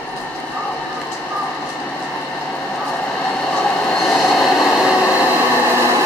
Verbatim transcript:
(no speech)